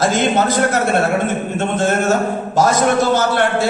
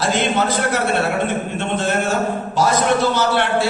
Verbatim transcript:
అది మనుషులకు అర్థం కదా. అక్కడ ఇంతకుముందు చదివాం కదా, భాషలతో మాట్లాడితే